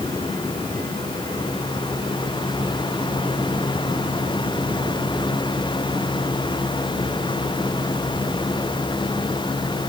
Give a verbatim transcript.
(no speech)